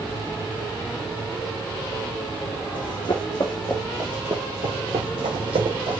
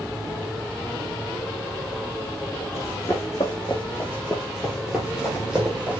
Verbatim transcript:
(no speech)